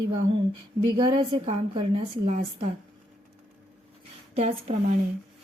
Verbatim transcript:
वाहून बिगाराचे काम करण्यास लाजतात. त्याचप्रमाणे